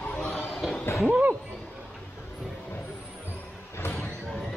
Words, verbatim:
Woo!